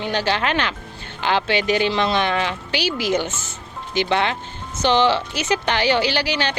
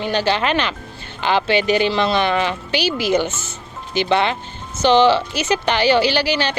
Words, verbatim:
naghahanap. Uh, pwede rin mga pay bills, diba? So, isip tayo, ilagay natin